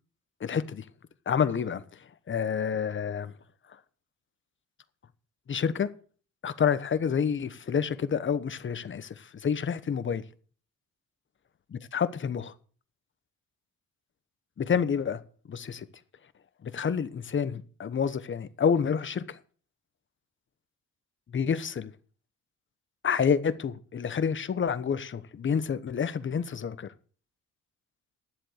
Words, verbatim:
الحتّة دي، عملوا إيه بقى، آآ دي شركة اخترعت حاجة زي فلاشة كده أو مش فلاشة أنا آسف، زي شريحة الموبايل. بتتحط في المُخ. بتعمل إيه بقى، بُصّي يا ستّي، بتخلّي الإنسان الموظف يعني أول ما يروح الشركة بيفصل حياته اللي خارج الشغل عن جوّه الشغل، بينسى من الآخر بينسى الذاكرة.